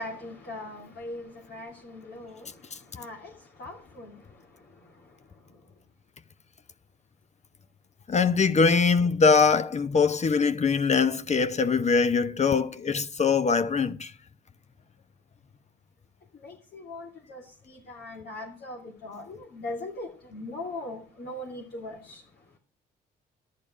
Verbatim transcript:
Static uh, waves are crashing below. Uh, it's powerful. And the green, the impossibly green landscapes everywhere you talk, it's so vibrant. It makes you want to just sit and absorb it all, doesn't it? No, no need to rush.